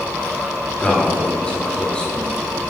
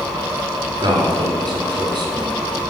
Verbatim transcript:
God holds close.